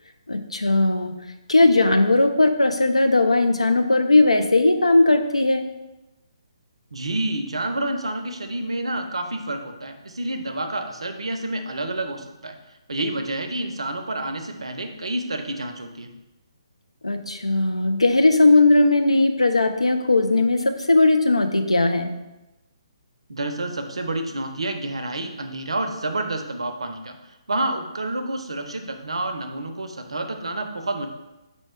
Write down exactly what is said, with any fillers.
अच्छा, क्या जानवरों पर असरदार दवा इंसानों पर भी वैसे ही काम करती है? जी, जानवर और इंसानों के शरीर में ना काफी फर्क होता है, इसीलिए दवा का असर भी ऐसे में अलग अलग हो सकता है। और यही वजह है कि इंसानों पर आने से पहले कई स्तर की जांच होती है। अच्छा, गहरे समुद्र में नई प्रजातियां खोजने में सबसे बड़ी चुनौती क्या है? दरअसल सबसे बड़ी चुनौती है गहराई, अंधेरा और जबरदस्त दबाव पानी का। वहाँ उपकरणों को सुरक्षित रखना और नमूनों को सतह तक लाना बहुत मुश्किल